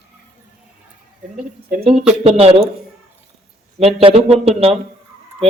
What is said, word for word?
ఎందుకు ఎందుకు చెప్తున్నారు? మేము చదువుకుంటున్నాం,